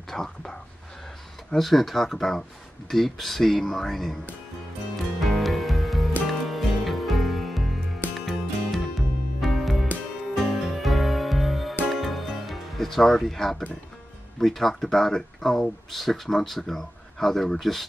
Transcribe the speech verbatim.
talk about. I was going to talk about deep sea mining. It's already happening. We talked about it, oh, six months ago, how there were just